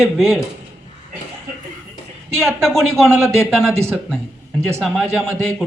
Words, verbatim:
वेळ ती आता कोणी कोणाला देताना दिसत नाही. म्हणजे समाजामध्ये